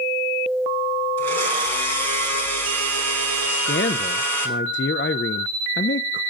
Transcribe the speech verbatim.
Scandal? My dear Irene, I make